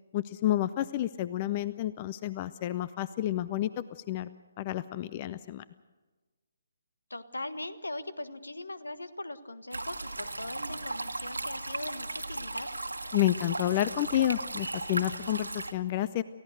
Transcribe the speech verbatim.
muchísimo más fácil y seguramente entonces va a ser más fácil y más bonito cocinar para la familia en la semana. Totalmente. Oye, pues muchísimas gracias por los consejos y por toda esta información que ha sido de mucha utilidad. Me encantó hablar contigo, me fascinó esta conversación. Gracias.